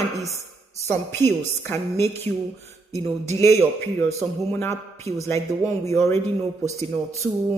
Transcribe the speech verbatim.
is some pills can make you, you know, delay your period. Some hormonal pills like the one we already know, Postinor two,